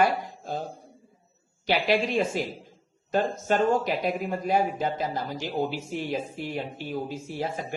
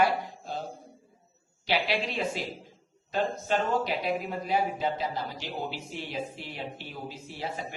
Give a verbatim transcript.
category असेल तर सर्व कॅटेगरी मधल्या विद्यार्थ्यांना म्हणजे ओबीसी, एससी, एनटी, ओबीसी या सगळ्या